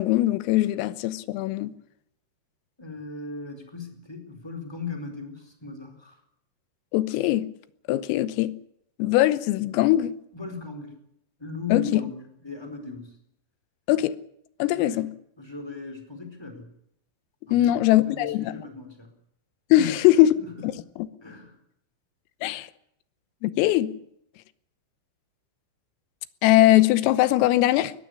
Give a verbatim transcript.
donc heu, je vais partir sur un nom. Heu, du coup, c'était Wolfgang Amadeus Mozart. OK, OK, OK. Wolfgang? Wolfgang, OK. Louis-Wolfgang et Amadeus. OK, intéressant. J'aurais je pensais que tu l'avais. Un petit Non, point j'avoue pour que je l'avais celui-ci, je vais pas. pas te mentir. OK. Heu, tu veux que je t'en fasse encore une dernière?